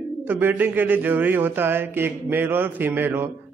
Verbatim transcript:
तो ब्रीडिंग के लिए ज़रूरी होता है कि एक मेल और फीमेल हो।